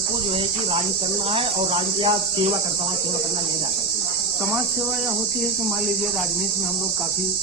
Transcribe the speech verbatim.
को जो है कि राज करना है और राज या सेवा कर समाज सेवा करना नहीं जाता। समाज सेवा यह होती है कि मान लीजिए राजनीति में हम लोग काफी